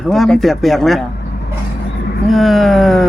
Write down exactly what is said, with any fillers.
ว่ามันแปลกๆไหมเออ